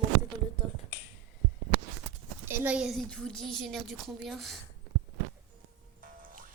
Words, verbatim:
monter dans le top. Et là, Yazid vous dit, génère du combien?